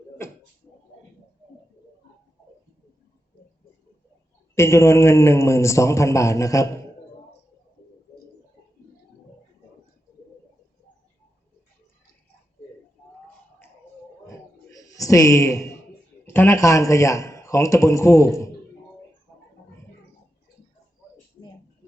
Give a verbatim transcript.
เป็นจำนวนเงิน หนึ่งหมื่นสองพัน บาทนะครับสี่ธนาคารขยะของตำบลคู่